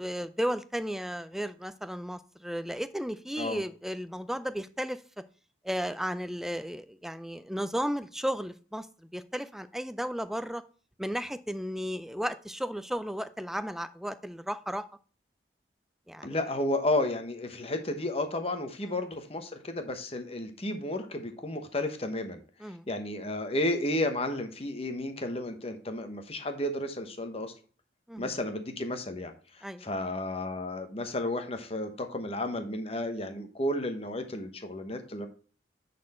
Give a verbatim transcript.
آآ دول تانية غير مثلًا مصر، لقيت إن في آه. الموضوع ده بيختلف آآ عن ال يعني نظام الشغل في مصر بيختلف عن أي دولة برّه، من ناحية إن وقت الشغل شغل ووقت العمل ع وقت الراحة راحة؟ لأ، يعني هو آه، يعني في الحتّة دي آه طبعًا، وفي إمم، برضه في مصر كده، بس ال الteamwork بيكون مختلف تمامًا. إمم، يعني آآ إيه إيه يا معلم في إيه، مين كلم أنت أنت ما ما فيش حد يقدر يسأل السؤال ده أصلًا. اهم، مثلًا أنا بادّيكِ مثل يعني، أيوه، فمثلًا وإحنا في طاقم العمل من آآ يعني كل نوعية الشغلانات